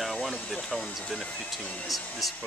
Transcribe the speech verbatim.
Uh, one of the towns benefiting this, this